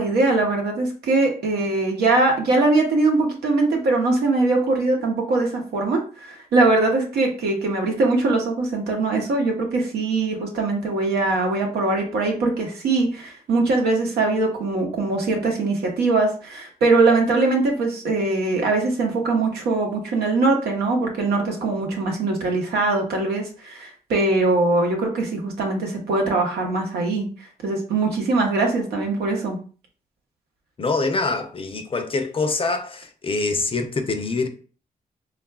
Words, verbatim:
idea, la verdad es que eh, ya, ya la había tenido un poquito en mente, pero no se me había ocurrido tampoco de esa forma. La verdad es que, que, que me abriste mucho los ojos en torno a eso. Yo creo que sí, justamente voy a, voy a probar ir por ahí, porque sí, muchas veces ha habido como, como ciertas iniciativas, pero lamentablemente pues eh, a veces se enfoca mucho, mucho en el norte, ¿no? Porque el norte es como mucho más industrializado, tal vez, pero yo creo que sí, justamente se puede trabajar más ahí. Entonces, muchísimas gracias también por eso. No, de nada. Y cualquier cosa, eh, siéntete libre